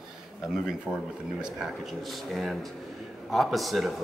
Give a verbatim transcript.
uh, moving forward with the newest packages. And opposite of